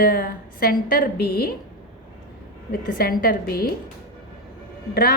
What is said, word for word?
center B, with center B, draw